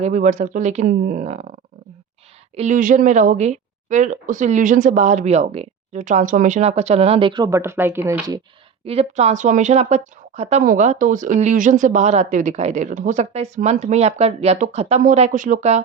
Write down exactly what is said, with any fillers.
आगे भी बढ़ सकते हो, लेकिन इल्यूजन में रहोगे, फिर उस इल्यूजन से बाहर भी आओगे। जो ट्रांसफॉर्मेशन आपका चल रहा है ना, देख रहे हो बटरफ्लाई की एनर्जी है, ये जब ट्रांसफॉर्मेशन आपका ख़त्म होगा तो उस इल्यूजन से बाहर आते हुए दिखाई दे रहे हो। हो सकता है इस मंथ में ही आपका या तो ख़त्म हो रहा है कुछ लोग का,